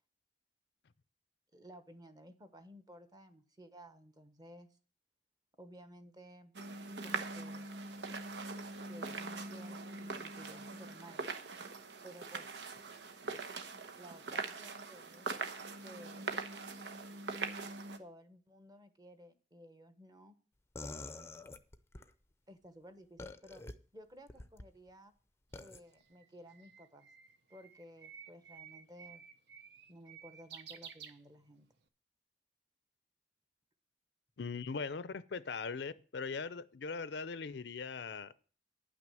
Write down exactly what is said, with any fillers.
la opinión de mis papás importa demasiado, entonces obviamente como que si ellos no quieren, me sentiría súper mal, pero pues la otra opción es que todo el mundo me quiere y ellos no, está súper difícil, pero yo creo que escogería que me quieran mis papás, porque pues realmente no me importa tanto la opinión de la gente. Mm, Bueno, respetable, pero ya verdad- yo la verdad elegiría